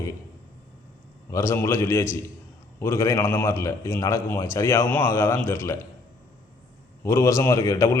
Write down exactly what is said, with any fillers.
வருஷம் ஃபுல்லாக சொல்லியாச்சு, ஒரு கதையும் நடந்த மாதிரி இல்லை. இது நடக்குமா, சரியாகுமோ ஆகாதான்னு தெரில. ஒரு வருஷமாக இருக்குது. டபுள்